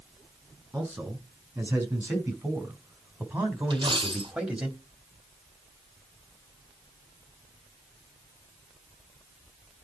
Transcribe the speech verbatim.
Also, as has been said before, upon going up will be quite as in